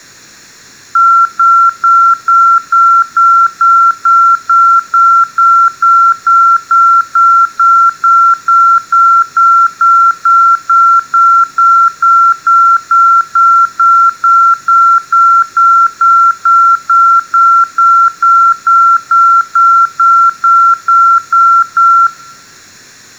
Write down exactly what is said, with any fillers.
(no speech)